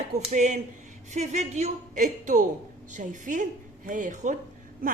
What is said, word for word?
فين؟ في فيديو التوم. شايفين؟ هياخد